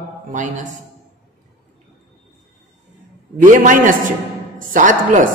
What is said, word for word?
minus बे minus छे सात plus